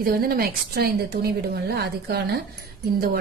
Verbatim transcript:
இது வந்து நம்ம எக்ஸ்ட்ரா இந்த துணி விடுவோம்ல அதுக்கான இந்த